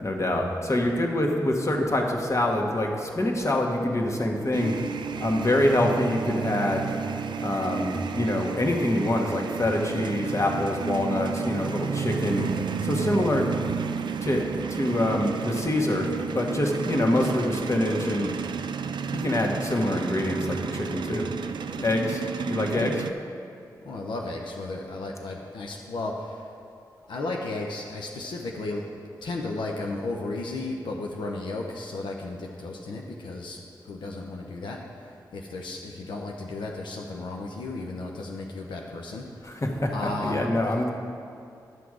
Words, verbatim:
No doubt. So you're good with, with certain types of salad, like spinach salad, you can do the same thing. Um, very healthy. You can add, um, you know, anything you want. It's like feta cheese, apples, walnuts, you know, a little chicken. So similar to, to um, the Caesar, but just, you know, mostly with spinach, and you can add similar ingredients like the chicken too. Eggs. You like eggs? Well, I love eggs. Whether I like, like nice, well, I like eggs. I specifically tend to like them over easy, but with runny yolk, so that I can dip toast in it, because who doesn't want to do that? If there's, if you don't like to do that, there's something wrong with you, even though it doesn't make you a bad person. Um, yeah, no, I'm...